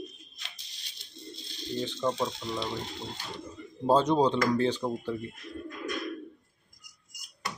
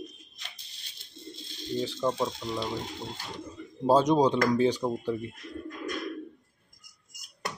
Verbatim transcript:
ये इसका परफला है भाई, बाजू बहुत लंबी है इस कबूतर की।